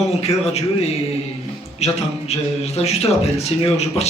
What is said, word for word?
Mon cœur à Dieu et j'attends, j'attends juste l'appel. Seigneur, je participe.